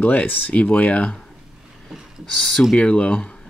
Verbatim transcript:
inglés y voy a subirlo